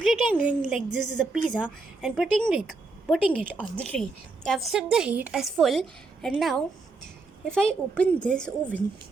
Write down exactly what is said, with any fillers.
Pretending like this is a pizza and putting it, putting it on the tray. I've set the heat as full, and now if I open this oven,